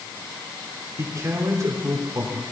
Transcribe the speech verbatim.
He carries a broom for him.